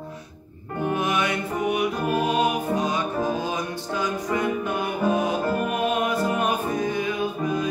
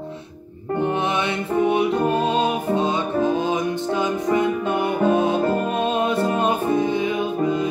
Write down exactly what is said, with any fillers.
Mindful of our constant friend, now our hearts are filled with